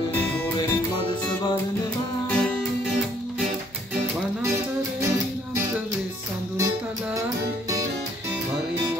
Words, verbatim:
Wanam tere, wanam tere, sandun talai.